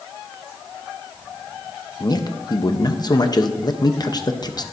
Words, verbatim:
Niech wpływu na co macie, let me touch the tips.